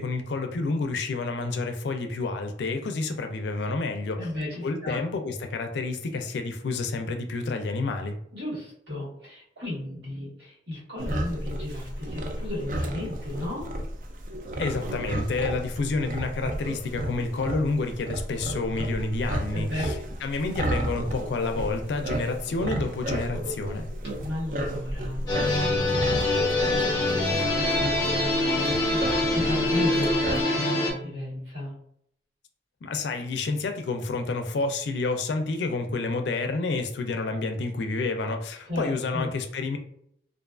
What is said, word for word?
con il collo più lungo riuscivano a mangiare foglie più alte e così sopravvivevano meglio. Eh beh, ci Col sta. tempo questa caratteristica si è diffusa sempre di più tra gli animali. Giusto. Quindi il collo lungo dei giraffe si è diffuso lentamente, no? Esattamente, la diffusione di una caratteristica come il collo lungo richiede spesso milioni di Eh anni. beh, I cambiamenti avvengono poco alla volta, generazione dopo generazione. ma allora esattamente qual è la differenza? Ma sai, gli scienziati confrontano fossili e ossa antiche con quelle moderne e studiano l'ambiente in cui vivevano. Poi usano Certo. anche esperimenti